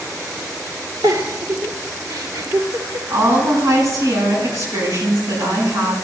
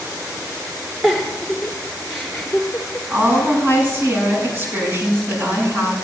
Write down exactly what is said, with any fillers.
All the high Sierra excursions that I have